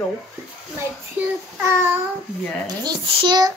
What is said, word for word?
No. My tooth out. Yes. The tooth